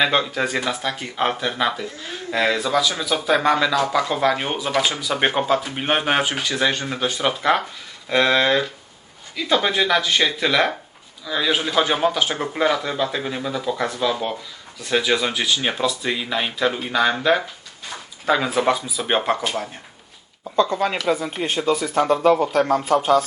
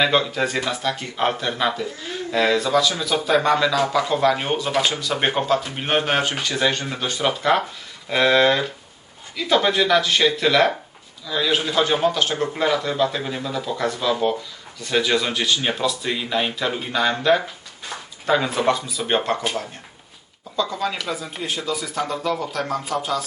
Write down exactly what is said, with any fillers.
I to jest jedna z takich alternatyw. Zobaczymy, co tutaj mamy na opakowaniu. Zobaczymy sobie kompatybilność. No i oczywiście zajrzymy do środka. I to będzie na dzisiaj tyle. Jeżeli chodzi o montaż tego kulera, to chyba tego nie będę pokazywał, bo w zasadzie są dziecinie prosty i na Intelu, i na A M D. Tak więc zobaczmy sobie opakowanie. Opakowanie prezentuje się dosyć standardowo. Tutaj mam cały czas